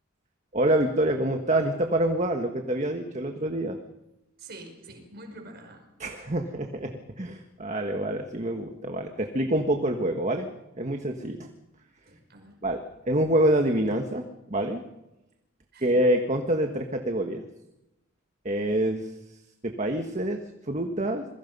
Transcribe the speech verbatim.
Hola Victoria, ¿cómo estás? ¿Lista para jugar? Lo que te había dicho el otro día. Sí, sí, muy preparada. Vale, vale, así me gusta, vale. Te explico un poco el juego, ¿vale? Es muy sencillo. A ver. Vale, es un juego de adivinanza, ¿vale? Que consta de tres categorías. Es de países, frutas